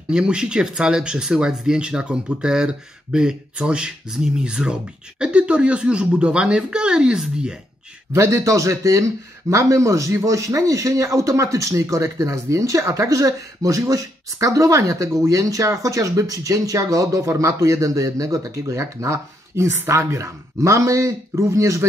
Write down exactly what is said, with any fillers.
Nie musicie wcale przesyłać zdjęć na komputer, by coś z nimi zrobić. Edytor jest już wbudowany w galerii zdjęć. W edytorze tym mamy możliwość naniesienia automatycznej korekty na zdjęcie, a także możliwość skadrowania tego ujęcia, chociażby przycięcia go do formatu jeden do jednego, takiego jak na Instagram. Mamy również w